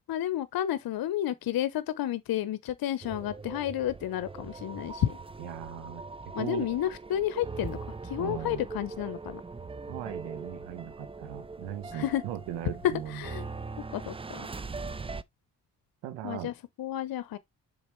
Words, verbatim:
まあでもわかんない。その海の綺麗さとか見てめっちゃテンション上がって入るってなるかもしれないし。いやー、逆にまあでもみんな普通に入ってんのか。基本入る感じなのかな。ハワイで海入んなかったら何しに行くのってなると思うんで。そっかそっか。ただ、まあじゃあそこはじゃあ入